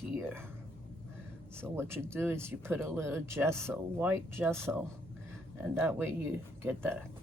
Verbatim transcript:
dear. So what you do is you put a little gesso, white gesso, and that way you get that